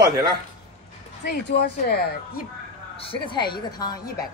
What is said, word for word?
多少钱呢？这一桌是一十个菜一个汤，一百。